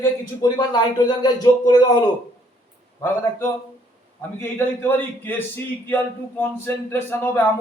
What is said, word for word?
কিছু পরিমাণ nitrogen gas যোগ করে দেওয়া হলো। ভালো দেখতো আমি কি এইটা লিখতে পারি কেসি ইকুয়াল টু কনসেন্ট্রেশন অফ